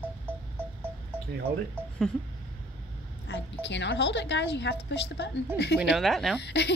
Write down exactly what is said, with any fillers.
Can you hold it? I, you cannot hold it, guys. You have to push the button. We know that now.